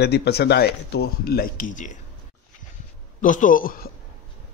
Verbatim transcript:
यदि पसंद आए तो लाइक कीजिए। दोस्तों